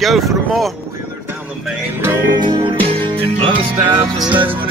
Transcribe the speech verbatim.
Go for the more. Down the main road and bust out the